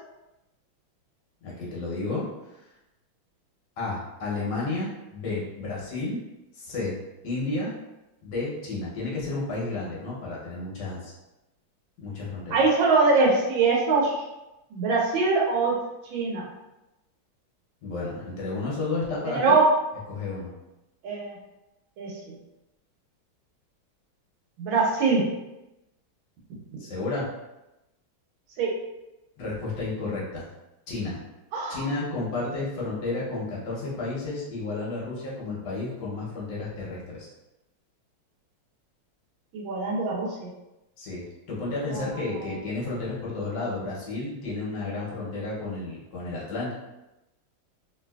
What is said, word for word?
Aquí te lo digo. A, Alemania. B, Brasil. C, India. D, China. Tiene que ser un país grande, ¿no? Para tener muchas, muchas fronteras. Ahí solo diré si es Brasil o China. Bueno, entre uno de esos dos está para Pero, ti. Escoge uno. Eh, ese. Brasil. ¿Segura? Sí. Respuesta incorrecta. China. China comparte frontera con catorce países, igualando a Rusia como el país con más fronteras terrestres. Igualando a Rusia. Sí. Tú ponte a pensar que, que tiene fronteras por todos lados. Brasil tiene una gran frontera con el, con el Atlántico.